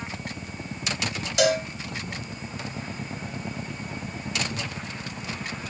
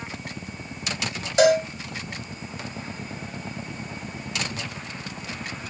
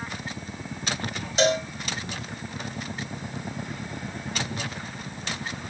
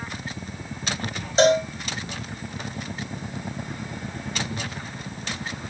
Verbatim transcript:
(no speech)